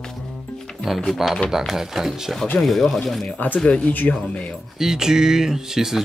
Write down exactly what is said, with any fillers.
那你就把它都打开来看一下。好像有，又好像没有啊。这个 E G 好像没有。E G 其实